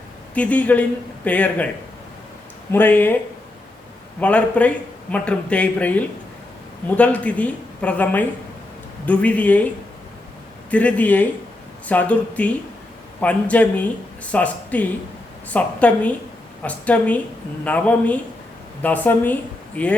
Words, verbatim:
திதிகளின் பெயர்கள் முறையே வளர்பிறை மற்றும் தேய்பிறையில் முதல் திதி பிரதமை, துவிதியை, திருதியை, சதுர்த்தி, பஞ்சமி, சஷ்டி, சப்தமி, அஷ்டமி, நவமி, தசமி,